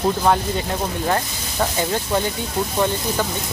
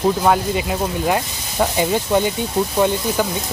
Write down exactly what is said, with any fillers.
Food माल भी देखने को मिल रहा है। तो एवरेज क्वालिटी, फूड क्वालिटी सब मिक्स